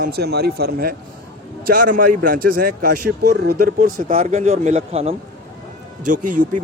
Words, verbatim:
नाम से हमारी फर्म है। चार हमारी ब्रांचेस हैं, काशीपुर, रुद्रपुर, सितारगंज और मिलखानम, जो कि यूपी